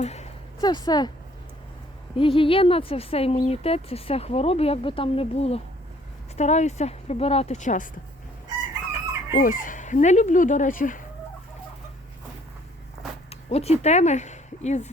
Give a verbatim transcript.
Це все гігієна, це все імунітет, це все хвороби, як би там не було. Стараюся прибирати часто. Ось. Не люблю, до речі, оці теми із